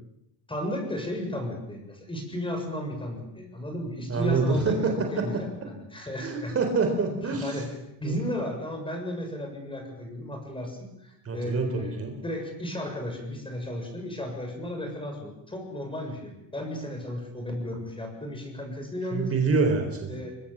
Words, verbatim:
Tanıdık da şey bir tanıdık değil. Mesela iş dünyasından bir tanıdık değil. Anladın mı? İş dünyasından okuyamayacağım. Yani bizim de var. Tamam, ben de mesela bir mülakata girdim, hatırlarsın. Hatırlıyorum ee, tabii ki. Direkt iş arkadaşım, bir sene çalıştığım iş arkadaşım bana referans oldu. Çok normal bir şey. Ben bir sene çalıştık, o beni görmüş, yaptığım işin kalitesini görmüş. Biliyor yani. Ee,